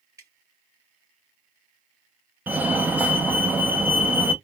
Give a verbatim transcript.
(no speech)